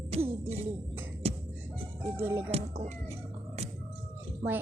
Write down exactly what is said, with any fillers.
Idilig. Idiligan ko. May